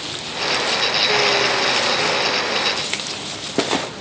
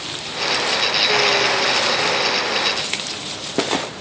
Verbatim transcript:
(no speech)